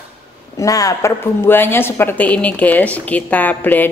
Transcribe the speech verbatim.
Nah, perbumbuannya seperti ini guys, kita blend.